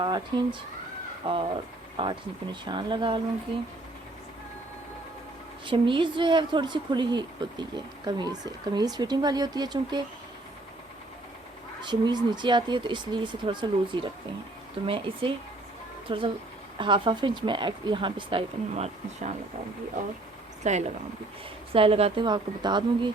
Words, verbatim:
आठ इंच और आठ इंच पे निशान लगा लूँगी। शमीज़ जो है थोड़ी सी खुली ही होती है कमीज़ से, कमीज़ फिटिंग वाली होती है, चूँकि शमीज़ नीचे आती है तो इसलिए इसे थोड़ा सा लूज़ ही रखते हैं। तो मैं इसे थोड़ा सा हाफ हाफ इंच में यहाँ पे सिलाई पर निशान लगाऊंगी और सिलाई लगाऊंगी। सिलाई लगाते हुए आपको बता दूंगी